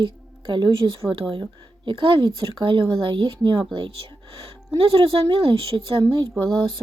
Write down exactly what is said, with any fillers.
калюжі з водою, яка віддзеркалювала їхні обличчя. Вони зрозуміли, що ця мить була особливою.